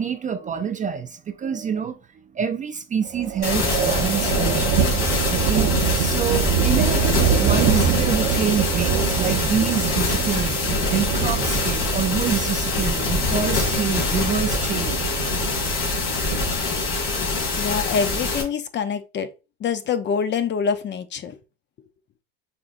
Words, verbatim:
need to apologize because you know every species health organs function differently. So even if one visitor became great, like bees disappeared and crops failed, or woods disappeared and forests changed, rivers changed. Yeah, everything is connected. That's the golden rule of nature.